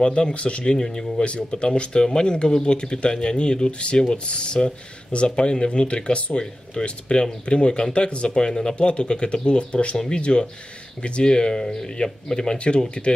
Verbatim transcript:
Адам, к сожалению, не вывозил, потому что майнинговые блоки питания, они идут все вот с запаянной внутрь косой, то есть прям прямой контакт, запаянный на плату, как это было в прошлом видео, где я ремонтировал китайский